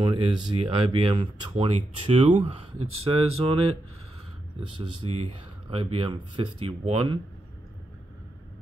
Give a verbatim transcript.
One is the I B M twenty-two, it says on it. This is the I B M fifty-one.